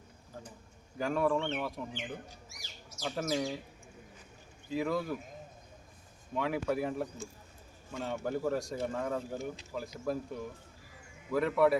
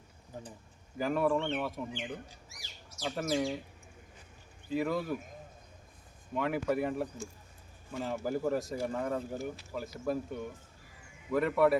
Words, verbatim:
గన్నవరంలో నివాసం ఉంటున్నాడు. అతన్ని ఈరోజు మార్నింగ్ పది గంటలకు మన బలికొర ఎస్ఐ గారు నాగరాజు గారు వాళ్ళ సిబ్బందితో గొర్రెపాడు